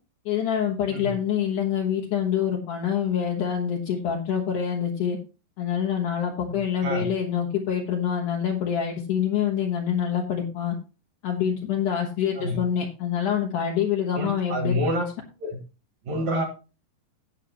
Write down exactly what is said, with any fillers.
எதனால ம்ஹ்ம். படிக்கலன்னு, இல்லங்க வீட்ல வந்து ஒரு பணம் இதா இருந்துச்சு, பற்றாக்குறையா இருந்துச்சு. அதனால நான் நாலா பக்கம் எல்லாம் ஆ. வேலைய நோக்கி போயிட்டுருந்தோம். அதனால தான் இப்படி ஆயிடுச்சு. இனிமே வந்து எங்க அண்ணன் நல்லா படிப்பான். அப்படின்ற மாரி இந்த ஆசிரியர்ட்ட ஆ. சொன்னேன். அதனால அவனுக்கு அடி விழுகாம மூன் அவன் அது எப்படியோ மூணா தப்பிச்சுட்டான். மூன்றா